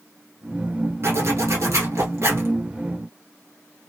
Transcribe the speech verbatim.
(no speech)